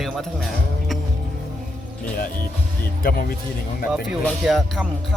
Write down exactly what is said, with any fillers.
เดินมาทั้งหนานี่แหละอีกอีกกรรมวิธีหนึ่งของนักเต้นฟิวบางทีค่ำ